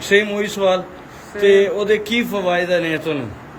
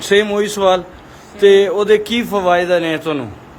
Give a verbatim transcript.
Same ਉਹੀ ਸਵਾਲ ਤੇ ਉਹਦੇ ਕੀ ਫਵਾਇਦ ਨੇ ਤੁਹਾਨੂੰ?